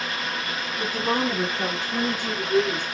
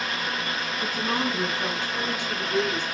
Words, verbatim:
If the thermometer fell twenty-two degrees